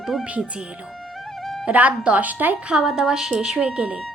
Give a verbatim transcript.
তো ভিজে এলো। রাত দশটায় খাওয়া দাওয়া শেষ হয়ে গেলে